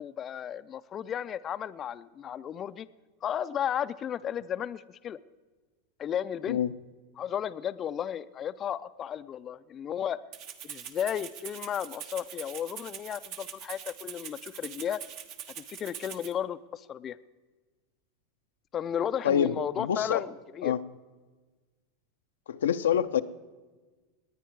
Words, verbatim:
وبقى المفروض يعني يتعامل مع مع الامور دي، خلاص بقى عادي، كلمه اتقالت زمان مش مشكله. الا ان البنت عاوز اقول لك بجد والله عيطها قطع قلبي والله، ان هو ازاي كلمه مؤثره فيها، هو اظن ان هي هتفضل طول حياتها كل ما تشوف رجليها هتفتكر الكلمه دي برضه تتاثر بيها. فمن الواضح طيب ان الموضوع فعلا كبير. آه. كنت لسه اقول لك طيب